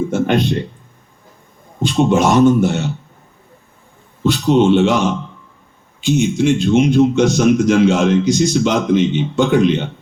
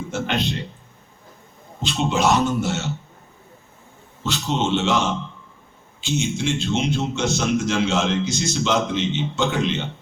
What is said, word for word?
ऐसे उसको बड़ा आनंद आया। उसको लगा कि इतने झूम झूम कर संत जन गा रहे हैं, किसी से बात नहीं की, पकड़ लिया।